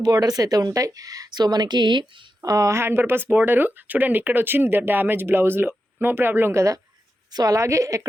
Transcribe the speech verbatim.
Borders అయితే ఉంటాయి. So మనకి హ్యాండ్ పర్పస్ బోర్డరు చూడండి ఇక్కడ వచ్చింది డ్యామేజ్ బ్లౌజ్లో, నో ప్రాబ్లం కదా. సో అలాగే ఎక్కడ